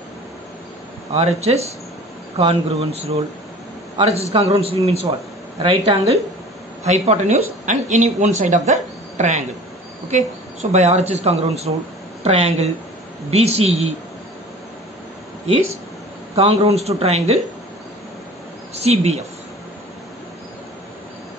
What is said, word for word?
R H S congruence rule. R H S congruence rule means what? Right angle, hypotenuse and any one side of the triangle. Okay, so by R H S congruence rule, triangle B C E is congruence to triangle C B F.